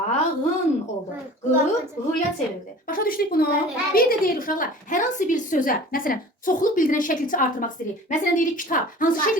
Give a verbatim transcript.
Dağın olur. Gı, gıya çevrildi. Başa düşdük bunu. Evet. Bir de deyir uşaqlar, hər hansı bir sözə, məsələn, çoxluq bildirən şəkilçi artırmaq istəyirik. Məsələn, deyirik kitab. Hansı şəkil